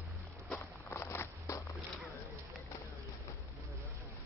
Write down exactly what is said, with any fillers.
(no speech)